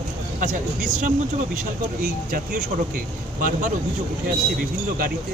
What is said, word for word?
আচ্ছা, বিশ্রামগঞ্জ বা বিশালগড় এই জাতীয় সড়কে বারবার অভিযোগ উঠে আসছে বিভিন্ন গাড়িতে